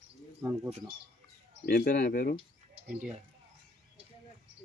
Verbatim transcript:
అనుకుంటున్నాం. ఏం పేరు ఆయన పేరు? ఎన్టీఆర్.